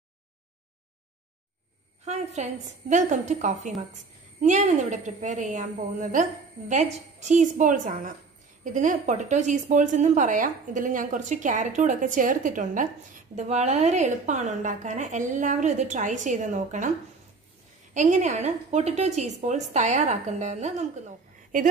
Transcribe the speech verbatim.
Hi friends, welcome to Coffee Mugs. I am prepare veg cheese balls. This is potato cheese balls. This is carrot and carrot. This is very try potato cheese balls.